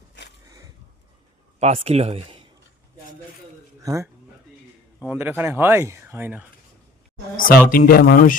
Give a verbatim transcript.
পাঁচ কিলো হবে। হ্যাঁ, আমাদের এখানে হয় হয় না। সাউথ ইন্ডিয়ার মানুষ